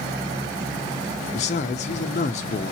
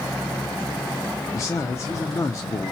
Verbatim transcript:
Besides, he's a nun's boy.